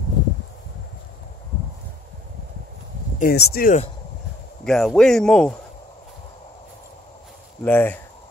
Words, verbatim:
and still got way more like